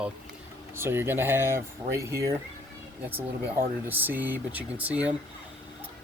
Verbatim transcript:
So you're going to have right here, that's a little bit harder to see, but you can see them.